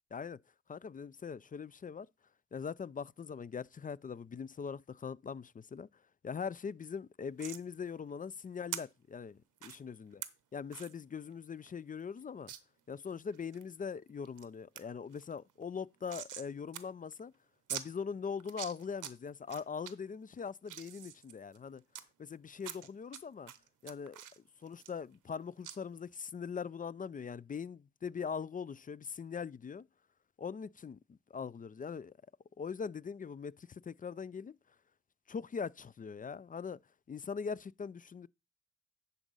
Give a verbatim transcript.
Ya aynen. Kanka bir de mesela şöyle bir şey var. Ya zaten baktığın zaman gerçek hayatta da bu bilimsel olarak da kanıtlanmış mesela. Ya her şey bizim e, beynimizde yorumlanan sinyaller. Yani işin özünde. Yani mesela biz gözümüzde bir şey görüyoruz ama ya sonuçta beynimizde yorumlanıyor. Yani o mesela o lobda e, yorumlanmasa ya biz onun ne olduğunu algılayamayacağız. Yani a- algı dediğimiz şey aslında beynin içinde yani. Hani mesela bir şeye dokunuyoruz ama yani sonuçta parmak uçlarımızdaki sinirler bunu anlamıyor. Yani beyinde bir algı oluşuyor, bir sinyal gidiyor. Onun için algılıyoruz. Yani o yüzden dediğim gibi bu Matrix'e tekrardan gelip çok iyi açıklıyor ya. Hani insanı gerçekten düşündür